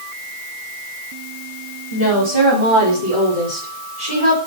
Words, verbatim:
No, Sarah Maud is the oldest. She helped